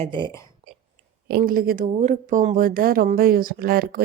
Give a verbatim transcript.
அது எங்களுக்கு இது ஊருக்கு போகும்போது தான் ரொம்ப யூஸ்ஃபுல்லாக இருக்கும்.